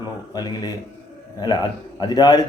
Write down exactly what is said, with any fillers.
അല്ലെങ്കിൽ അല്ല അതിരാവിലെ